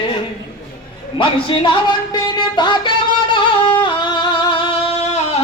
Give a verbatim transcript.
మనిషి నా వంటిని తాకేవాడా